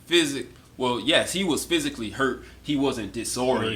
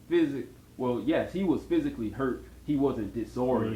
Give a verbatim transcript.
physic. Well, yes, he was physically hurt. He wasn't disoriented.